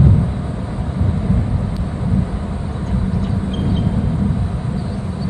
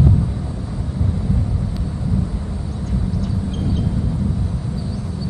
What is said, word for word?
(no speech)